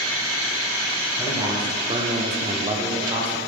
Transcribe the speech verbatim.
Her mask burned and leather mask